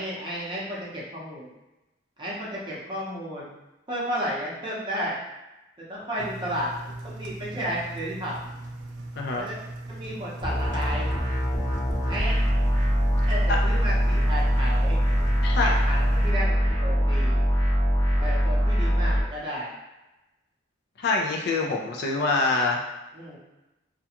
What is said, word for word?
ไอไอควรจะเก็บข้อมูลไอควรจะเก็บข้อมูลเพิ่มเท่าไหร่ยังเพิ่มได้แต่ต้องค่อยดูตลาดต้องมีไม่ใช่ไอเดี๋ยวที่ทำจะมีหมวดสัตว์อะไรไอไอตัดขึ้นมาสีขายขายตัดขายที่ได้ผลดีแต่ผลที่ดีมากก็ได้ถ้าอย่างนี้คือผมซื้อมา